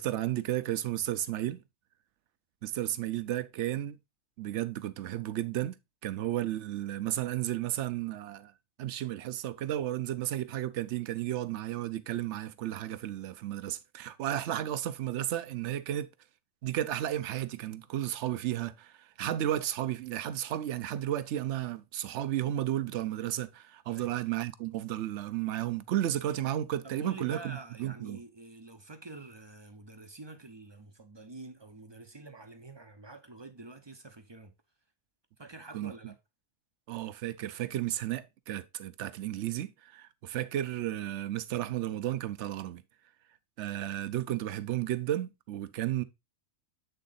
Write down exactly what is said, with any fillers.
مستر عندي كده كان اسمه مستر اسماعيل. مستر اسماعيل ده كان بجد كنت بحبه جدا. كان هو ال- مثلا انزل مثلا آه، امشي من الحصه وكده وانزل مثلا اجيب حاجه من الكانتين، كان يجي يقعد معايا ويقعد يتكلم معايا في كل حاجه في ال- في المدرسه. واحلى حاجه اصلا في المدرسه ان هي كانت، دي كانت احلى ايام حياتي، كان كل اصحابي فيها. لحد دلوقتي صحابي في- لحد صحابي يعني لحد دلوقتي انا صحابي هم دول بتوع المدرسه. افضل ايوه. قاعد معاهم وافضل معاهم، كل ذكرياتي معاهم كانت طب تقريبا قول لي كلها كنا بقى، بنحبهم. يعني إيه، لو فاكر آه، مدرسينك المفضلين او المدرسين اللي معلمين ع- معاك لغايه دلوقتي لسه فاكرهم؟ فاكر حد كنت ولا لا؟ اه فاكر فاكر ميس هناء كانت بتاعت الانجليزي. وفاكر آه، مستر احمد رمضان كان بتاع العربي. آه، دول كنت بحبهم جدا. وكان